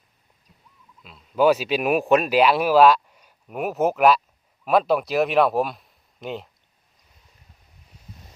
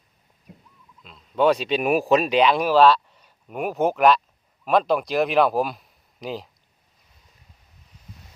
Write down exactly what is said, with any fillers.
บอกว่าสิเป็นหนูขนแดงหรือว่าหนูพุกละมันต้องเจอพี่น้องผมนี่